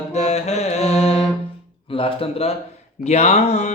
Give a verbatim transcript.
last अंतरा ज्ञान